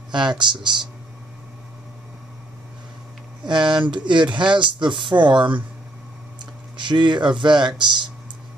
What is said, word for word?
axis. And it has the form g of x